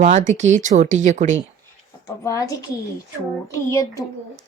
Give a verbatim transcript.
వాదికి చోటియ్యకుడి. అపవాదికి చోటియ్యొద్దు.